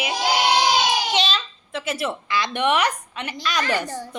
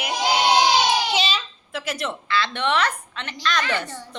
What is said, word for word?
કેમ તો કે જો આ દસ અને આ દસ તો